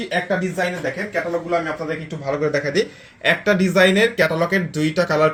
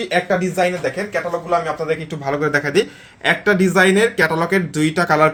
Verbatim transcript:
একটা ডিজাইনে দেখেন ক্যাটালগুলো আমি আপনাদেরকে একটু ভালো করে দেখা দিই। একটা ডিজাইনের ক্যাটালগের দুইটা কালার